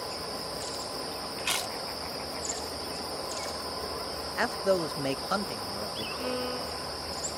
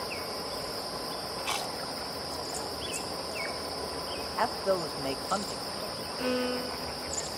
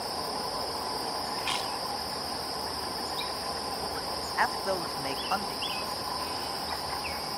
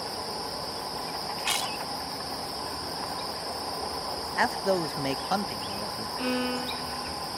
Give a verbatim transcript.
Ask those who make fun of me.